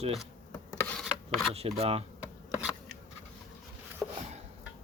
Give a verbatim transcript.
to, co się da.